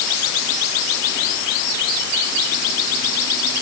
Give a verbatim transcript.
(no speech)